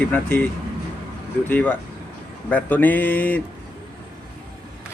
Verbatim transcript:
สิบนาทีดูที่ว่าแบตตัวนี้